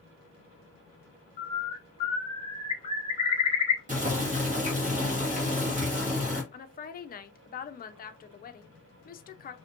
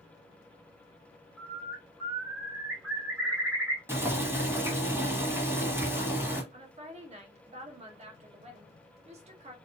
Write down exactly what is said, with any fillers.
On a Friday night, about a month after the wedding, Mister Car-